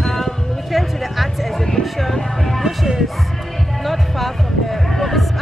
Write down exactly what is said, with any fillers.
um, we came to the art exhibition, which is not far from the